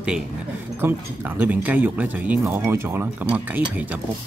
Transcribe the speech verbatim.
訂嘅。咁嗱，裏邊雞肉咧就已經攞開咗啦，咁啊雞皮就卜